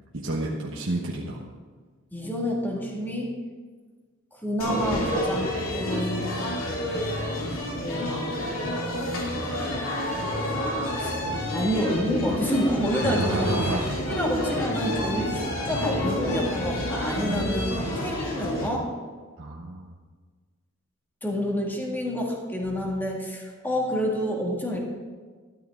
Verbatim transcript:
이전에 했던 취미들이나. 이전에 했던 취미? 그나마 가장 아니요, 없는 거 무슨 거의 다 취미라고 치면은 좀 숫자가 없는 거 아니면은 책 읽는 거 정도는 취미인 것 같기는 한데 어 그래도 엄청